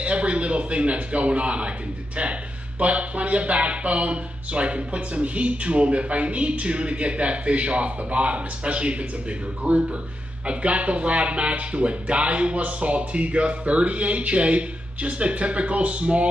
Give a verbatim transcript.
Every little thing that's going on I can detect, but plenty of backbone so I can put some heat to them if I need to to get that fish off the bottom, especially if it's a bigger grouper. I've got the rod matched to a Daiwa Saltiga thirty H A, just a typical small